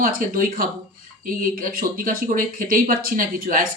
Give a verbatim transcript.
আজকে দই খাবো, এই সর্দি কাশি করে খেতেই পারছি না কিছু। আইস